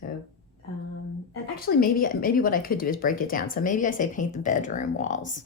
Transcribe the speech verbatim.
So, um, and actually maybe, maybe what I could do is break it down. So maybe I say paint the bedroom walls.